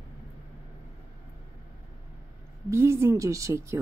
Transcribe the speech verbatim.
Bir zincir çekiyorum.